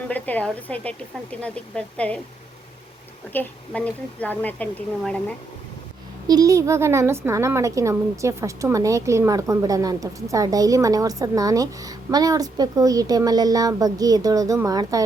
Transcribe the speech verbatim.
ಬಿಡ್ತಾರೆ, ಅವರು ಸಹಿತ ಟಿಫನ್ ತಿನ್ನೋದಕ್ಕೆ ಬರ್ತಾರೆ. ಓಕೆ ಬನ್ನಿ ಫ್ರೆಂಡ್ಸ್, ಬ್ಲಾಗ್ನ ಕಂಟಿನ್ಯೂ ಮಾಡೋಣ. ಇಲ್ಲಿ ಇವಾಗ ನಾನು ಸ್ನಾನ ಮಾಡೋಕ್ಕಿಂತ ಮುಂಚೆ ಫಸ್ಟು ಮನೆ ಕ್ಲೀನ್ ಮಾಡ್ಕೊಂಡ್ಬಿಡೋಣ ಅಂತ ಫ್ರೆಂಡ್ಸ್. ಡೈಲಿ ಮನೆ ಒರೆಸೋದು ನಾನೇ, ಮನೆ ಒರೆಸ್ಬೇಕು. ಈ ಟೈಮಲ್ಲೆಲ್ಲ ಬಗ್ಗಿ ಎದ್ದೊಳೋದು ಮಾಡ್ತಾ